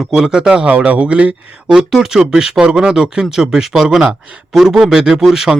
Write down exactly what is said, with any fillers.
Kolkata, Howrah, Hooghly, Uttar Chabbish Pargana, Dakshin Chabbish Pargana, Purba Medinipur